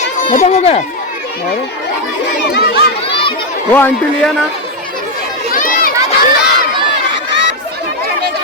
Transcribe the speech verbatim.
खत्म हो गया? अरे वो आंटी लिया ना।